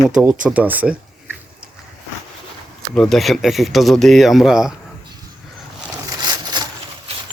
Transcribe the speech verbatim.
মতো উচ্চতা আছে। আপনারা দেখেন এক একটা যদি আমরা